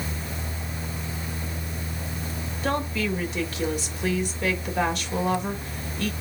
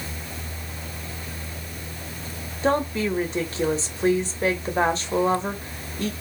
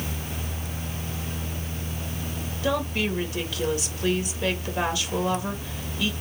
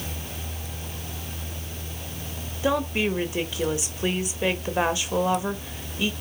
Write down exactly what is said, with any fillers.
Don't be ridiculous, please, begged the bashful lover.